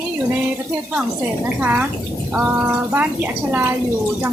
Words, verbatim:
นี่อยู่ในประเทศฝรั่งเศสนะคะเอ่อบ้านที่อัชราอยู่จัง